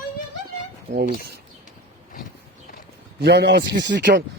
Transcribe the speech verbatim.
Olur. Yani eskisi